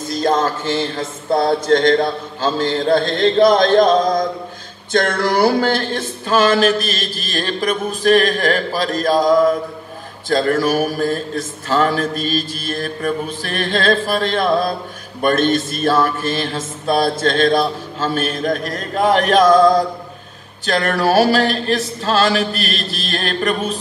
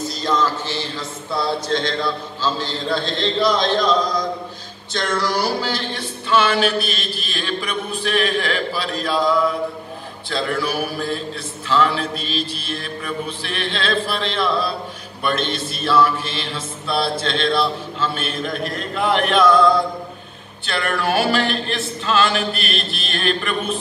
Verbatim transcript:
सी आंखें हंसता चेहरा हमें रहेगा याद। चरणों में स्थान दीजिए प्रभु से है फरियाद। चरणों में स्थान दीजिए प्रभु से है फरियाद। बड़ी सी आंखें हंसता चेहरा हमें रहेगा याद। चरणों में स्थान दीजिए प्रभु